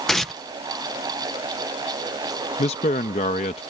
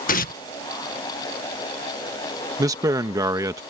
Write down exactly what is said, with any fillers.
Miss Berengaria